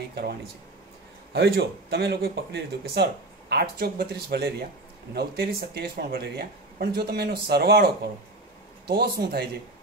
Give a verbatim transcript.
કરવાની છે। હવે જો તમે લોકોએ પકડી લીધું કે સર આઠ ચોક બત્રીસ ભલે રહ્યા, નવ તેરી સત્યાવીસ પણ ભલે રહ્યા, પણ જો તમે એનો સરવાળો કરો તો શું થાય છે?